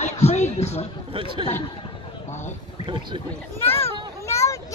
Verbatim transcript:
I crave this one. Bye. No, no.